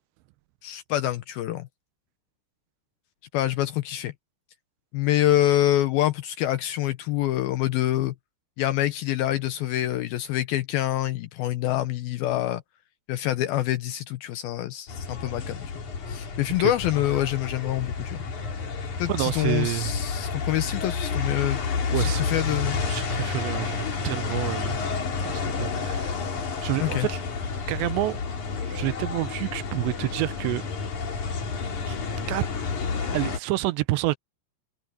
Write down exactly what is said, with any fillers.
C'est pas dingue, tu vois, genre. J'ai pas, j'ai pas trop kiffé. Mais euh, ouais, un peu tout ce qui est action et tout, euh, en mode, euh, il y a un mec, il est là, il doit sauver, euh, il doit sauver quelqu'un, il prend une arme, il va, il va faire des un v dix et tout, tu vois, ça, c'est un peu ma came, tu vois. Les films Ok. d'horreur, j'aime, euh, ouais, j'aime, j'aime vraiment beaucoup, tu vois. Toi, Ouais, non, c'est ton, c'est. c'est ton premier style, toi, c'est ton euh, Ouais, style c'est préféré de. j'ai préféré euh, tellement. euh, Je l'ai- En Ok. fait, carrément, je l'ai tellement vu que je pourrais te dire que quatre allez, soixante-dix pour cent